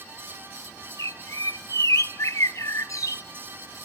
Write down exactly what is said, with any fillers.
(no speech)